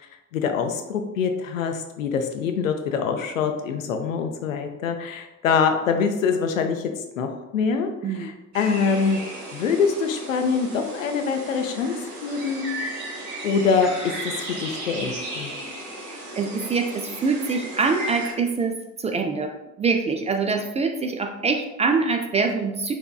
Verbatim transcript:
wieder ausprobiert hast, wie das Leben dort wieder ausschaut im Sommer und so weiter, da da willst du es wahrscheinlich jetzt noch mehr. Mhm. Ähm, würdest du Spanien doch eine weitere Chance geben oder ist das für dich beendet? Es ist jetzt es fühlt sich an, als ist es zu Ende. Wirklich. Also, das fühlt sich auch echt an, als wäre so 'n Zy